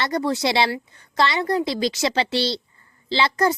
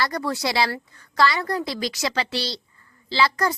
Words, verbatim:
Nagabhushanam, Kanuganti Bhikshapathi, lacquer